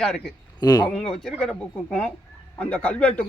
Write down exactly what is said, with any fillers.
இருக்குது. அவங்க வச்சிருக்கிற புக்குக்கும் அந்த கல்வெட்டு